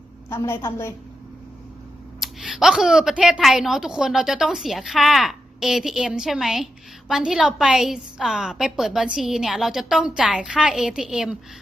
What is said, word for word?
ทำอะไรทำเลยก็คือประเทศไทยเนาะทุกคนเราจะต้องเสียค่า เอ ที เอ็ม ใช่ไหมวันที่เราไปไปเปิดบัญชีเนี่ยเราจะต้องจ่ายค่า เอ ที เอ็ม